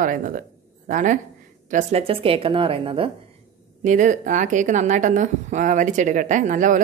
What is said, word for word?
പറയുന്നത്. അതാണ് dress leches cake എന്ന് പറയുന്നത്. ഇനി ഇത് ആ കേക്ക് നന്നായിട്ടൊന്ന് വലിച്ചെടുക്കട്ടെ. നല്ലപോലെ